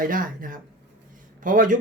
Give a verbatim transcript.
ได้นะครับเพราะว่ายุบ